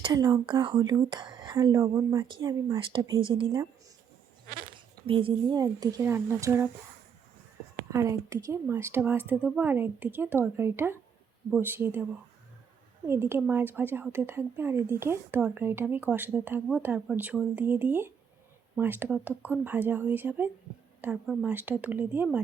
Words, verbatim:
একটা লঙ্কা, হলুদ আর লবণ মাখিয়ে আমি মাছটা ভেজে নিলাম। ভেজে নিয়ে একদিকে রান্না চড়াবো আর একদিকে মাছটা ভাজতে দেবো আর একদিকে তরকারিটা বসিয়ে দেবো। এদিকে মাছ ভাজা হতে থাকবে আর এদিকে তরকারিটা আমি কষাতে থাকবো। তারপর ঝোল দিয়ে দিয়ে মাছটা ততক্ষণ ভাজা হয়ে যাবে, তারপর মাছটা তুলে দিয়ে মাছ